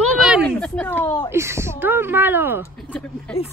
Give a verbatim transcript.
Woman! Oh, it's not. It don't matter. It don't matter.